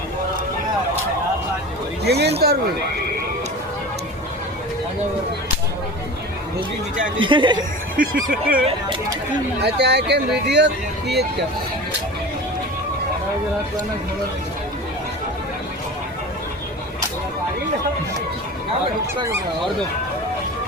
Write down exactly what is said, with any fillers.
जमीन तर अच्छा के वीडियो किए क्या और दो